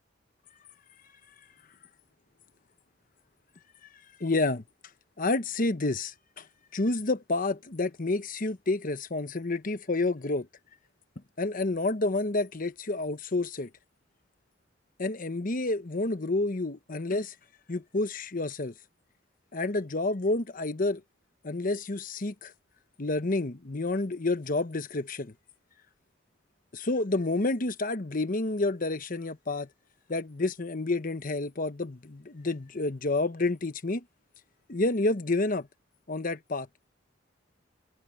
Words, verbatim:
Yeah, I'd say this: choose the path that makes you take responsibility for your growth, and, and not the one that lets you outsource it. An M B A won't grow you unless you push yourself, and a job won't either unless you seek learning beyond your job description. So the moment you start blaming your direction, your path, that this M B A didn't help or the the j- job didn't teach me, yeah, you have given up on that path.